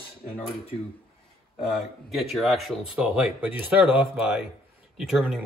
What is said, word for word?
in order to uh, get your actual install height. But you start off by determining